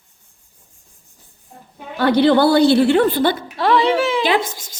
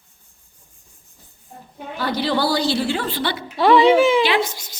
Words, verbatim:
Aa geliyor, vallahi geliyor, görüyor musun bak. Aa evet. Gel pis pis pis.